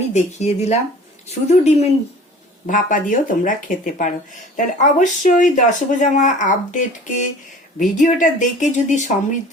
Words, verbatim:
দেখিয়ে দিলাম। শুধু ডিমের ভাপা দিয়েও তোমরা খেতে পারো। তাহলে অবশ্যই দশভুজামা আপডেটকে ভিডিওটা দেখে যদি সমৃদ্ধ